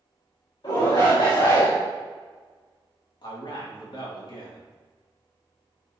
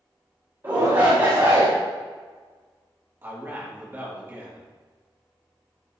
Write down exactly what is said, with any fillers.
I rang the bell again.